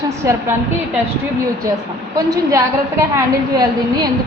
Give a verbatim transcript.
జరపడానికి test tube use చేస్తాం. కొంచెం జాగ్రత్తగా హ్యాండిల్ చేయాలి దీన్ని. ఎందుకు